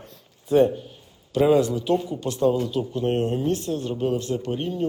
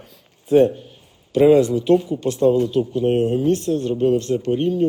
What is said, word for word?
Це привезли топку, поставили топку на його місце, зробили все по рівню.